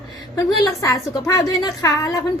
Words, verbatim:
เพื่อนๆรักษาสุขภาพด้วยนะคะแล้วเพื่อน